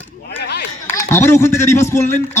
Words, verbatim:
আবার ওখান থেকে রিভার্স করলেন